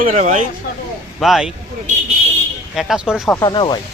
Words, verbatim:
ভাই ভাই এক কাজ করে শশা নাও ভাই।